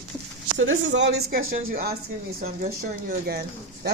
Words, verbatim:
So this is all these questions you're asking me, so I'm just showing you again. That's